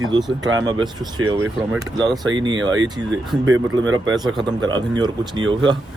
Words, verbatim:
चीज़ों से। Try my best to stay away from it. ज़्यादा सही नहीं है भाई ये चीज़ें, बेमतलब मेरा पैसा ख़त्म करा देंगे और कुछ नहीं होगा।